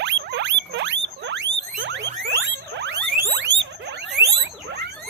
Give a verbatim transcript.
(no speech)